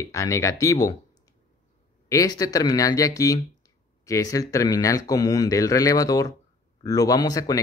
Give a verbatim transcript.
a negativo. Este terminal de aquí, que es el terminal común del relevador, lo vamos a conectar